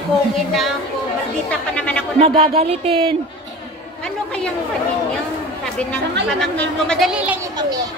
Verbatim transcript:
Kungin na ako. Maldita pa naman ako. Magagalitin. Ano kayang kanin yung sabi ng pamangkin ko? Madali lang yung kami.